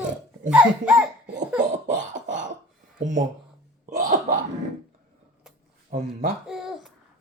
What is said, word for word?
엄마. 엄마?